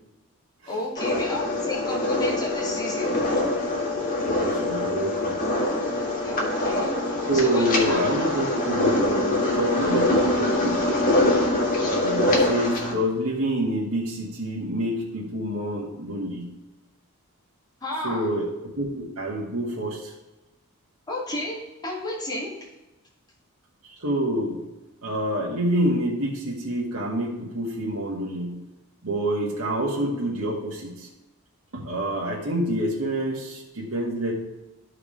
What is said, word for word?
Ok, però sei confondeggio decisivo. Su quanto Says, does living in a big city make people more lonely? So Huh. I think I will go first. Okay, I'm waiting. So uh, living in a big city can make people feel more lonely, but it can also do the opposite. Uh, I think the experience depends.